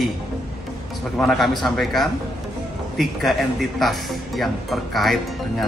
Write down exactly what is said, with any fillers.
Sebagaimana kami sampaikan, tiga entitas yang terkait dengan